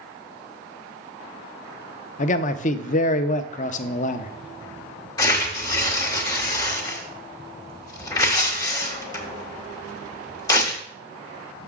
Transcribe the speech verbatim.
I got my feet very wet crossing the ladder.